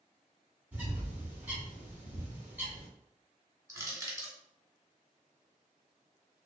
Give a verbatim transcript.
(no speech)